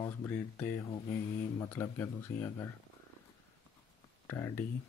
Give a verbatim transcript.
cross breed तो हो गई, मतलब कि तुसी अगर टैडी